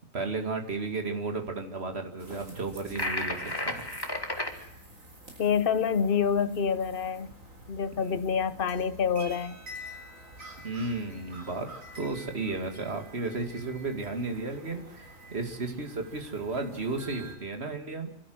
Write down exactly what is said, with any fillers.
पहले कहाँ टीवी के रिमोट पे बटन दबा करते थे, अब जो मर्जी मूवी देख सकते हैं। ये सब ना जियो का किया जा रहा है, जो सब इतनी आसानी से हो रहा है। हम्म बात तो सही है वैसे आपकी, वैसे इस चीज़ पे ध्यान नहीं दिया, लेकिन इस चीज़ की सबकी शुरुआत जियो से ही होती है ना इंडिया में।